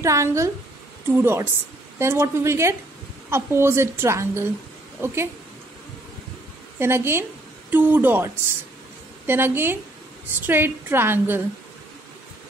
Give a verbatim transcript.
triangle, two dots. Then what we will get? Opposite triangle. Okay. Then again two dots. Then again straight triangle.